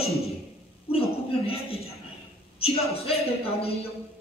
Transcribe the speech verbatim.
것인지 우리가 구별해야 되잖아요. 지각을 써야 될 거 아니에요.